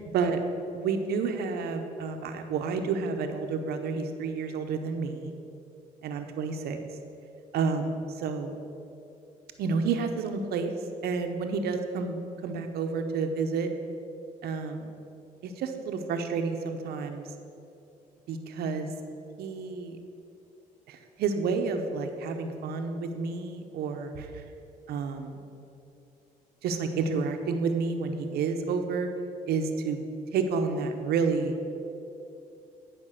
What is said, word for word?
But we do have, um, I well, I do have an older brother, he's three years older than me, and I'm twenty-six. Um, so, you know, he has his own place, and when he does come come back over to visit, um, it's just a little frustrating sometimes because he his way of, like, having fun with me or, um, just, like, interacting with me when he is over is to take on that really